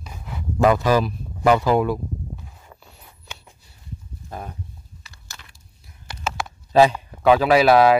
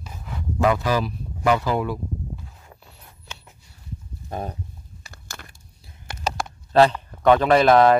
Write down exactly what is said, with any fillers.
bao thơm, bao thô luôn. Đó. Đây, còn trong đây là